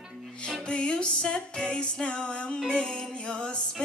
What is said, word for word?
But you set pace, now I'm in your space.